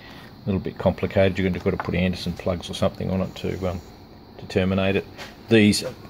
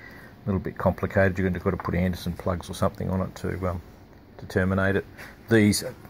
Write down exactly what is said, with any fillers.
a little bit complicated. You're going to got to put Anderson plugs or something on it to um, to terminate it. These